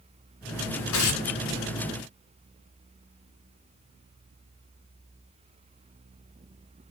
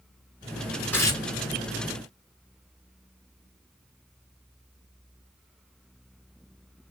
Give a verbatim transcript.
(no speech)